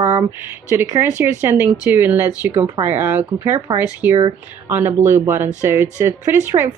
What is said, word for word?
to the currency you're sending to, and lets you compare uh, compare price here on the blue button. So it's uh, pretty straightforward.